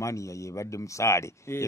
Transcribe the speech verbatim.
mani ya yebadde msale